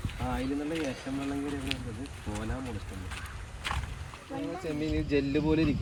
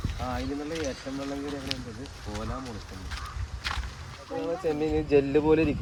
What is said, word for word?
ആ അതിൽ നിന്നുള്ള ഏറ്റവും വെള്ളം കയറിയത് കോലാ മുളക്കുന്നു ചെമ്മീൻ ജെല്ല് പോലെ ഇരിക്കും.